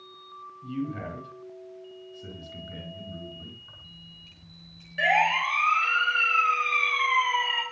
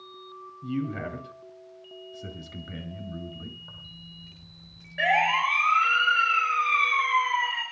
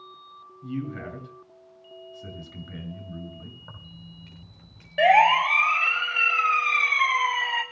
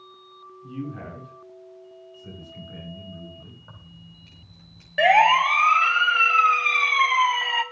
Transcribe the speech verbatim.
You have it, said his companion rudely.